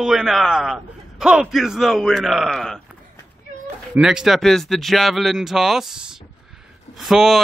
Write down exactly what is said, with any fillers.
winner! Hulk is the winner! Next up is the javelin toss. Thor